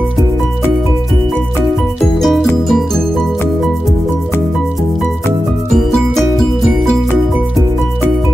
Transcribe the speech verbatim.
(no speech)